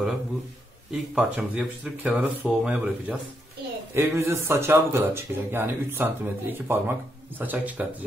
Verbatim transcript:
Sonra bu ilk parçamızı yapıştırıp kenara soğumaya bırakacağız. Evet. Evimizin saçağı bu kadar çıkacak. Yani üç santimetre iki parmak saçak çıkartacağız.